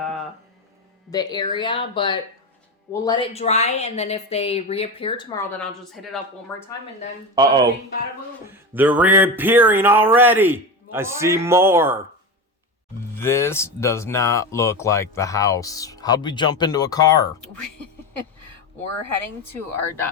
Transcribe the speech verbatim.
uh, the area, but we'll let it dry, and then if they reappear tomorrow, then I'll just hit it up one more time, and then uh-oh. Bada bing, bada boom. They're reappearing already. More? I see more. This does not look like the house. How'd we jump into a car? We're heading to our